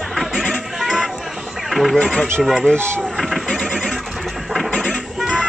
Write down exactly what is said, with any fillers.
We'll go catch some robbers.